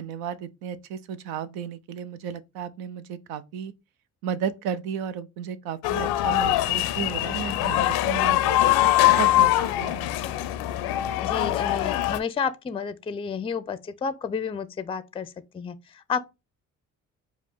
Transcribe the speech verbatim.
धन्यवाद इतने अच्छे सुझाव देने के लिए। मुझे लगता है आपने मुझे काफ़ी मदद कर दी और अब मुझे काफ़ी अच्छा महसूस भी हो रहा है। मैं इनका करूँगी और बहुत-बहुत शुक्रिया। जी अ, हमेशा आपकी मदद के लिए यहीं उपस्थित हूँ, आप कभी भी मुझसे बात कर सकती हैं। आप